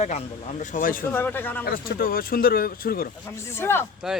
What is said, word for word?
গান বলো, আমরা সবাই শুনি। ছোট সুন্দর শুরু করো।